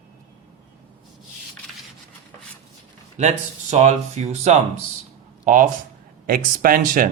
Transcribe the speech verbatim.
Let's solve few sums of expansion.